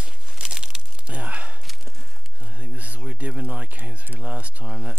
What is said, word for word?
Yeah, so I think this is where Dib and I came through last time. That